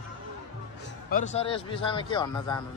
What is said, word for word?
अरू सर यस विषयमा के भन्न चाहनुहुन्छ?